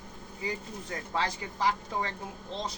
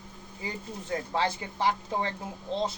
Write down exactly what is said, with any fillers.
A to Z বাইশ carat পাটটাও একদম